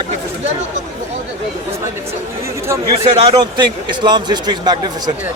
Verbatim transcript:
You said I don't think Islam's history is magnificent.